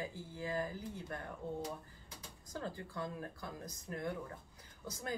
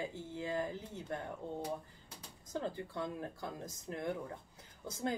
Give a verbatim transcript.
i livet, og sånn at du kan, kan snøre henne. Og som jeg